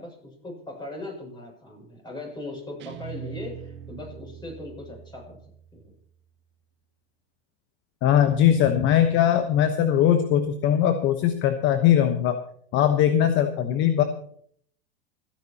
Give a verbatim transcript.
बस उसको पकड़ना तुम्हारा काम है। अगर तुम उसको पकड़ लिए तो बस उससे तुम कुछ अच्छा कर सकते हो। हाँ जी सर, मैं क्या मैं सर रोज कोशिश करूंगा, कोशिश करता ही रहूंगा। आप देखना सर, अगली बार